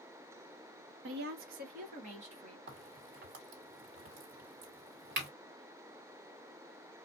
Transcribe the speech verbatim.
But he asks if you have arranged for your